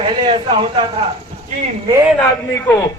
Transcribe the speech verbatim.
पहले ऐसा होता था कि मेन आदमी को